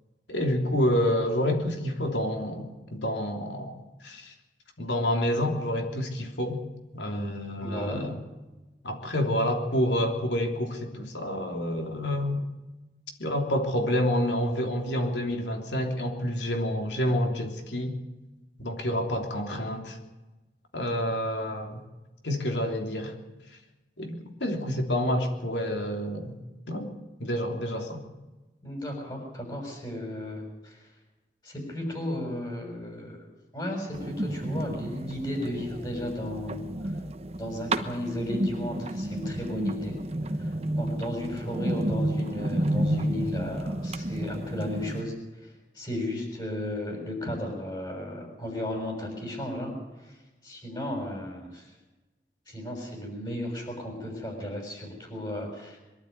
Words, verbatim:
Et du coup, euh, j'aurai tout ce qu'il faut dans, dans, dans ma maison. J'aurai tout ce qu'il faut. Euh, Ouais. Après, voilà, pour, euh, pour les courses et tout ça, euh, il n'y aura pas de problème. On, on vit on vit en deux mille vingt-cinq et en plus, j'ai mon, j'ai mon jet ski. Donc, il n'y aura pas de contraintes. Euh, Qu'est-ce que j'allais dire? Et, et du coup, c'est pas mal. Je pourrais. euh, ouais, déjà, déjà ça. D'accord, d'accord, c'est euh, c'est plutôt euh, ouais, c'est plutôt, tu vois, l'i- l'idée de vivre déjà dans dans un coin isolé du monde, c'est une très bonne idée. Donc dans une forêt ou dans une euh, dans une île, euh, c'est un peu la même chose. C'est juste euh, le cadre euh, environnemental qui change, hein. Sinon, euh, sinon c'est le meilleur choix qu'on peut faire, je dirais, surtout. euh,